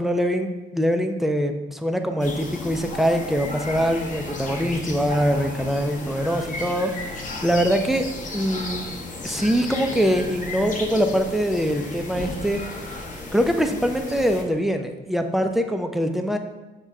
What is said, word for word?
Leveling, Leveling te suena como el típico isekai que va a pasar algo, el protagonista y va a reencarnar en poderoso y todo. La verdad que mmm, sí, como que innova un poco la parte del tema este, creo que principalmente de dónde viene. Y aparte como que el tema